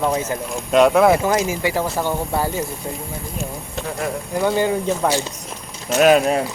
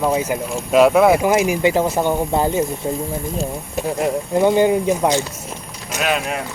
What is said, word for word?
Okay sa loob. Uh, tara. Ito nga, in-invite ako sa Coco Valley. Social yung ano nyo. Diba meron dyan vibes? Ayan, ayan.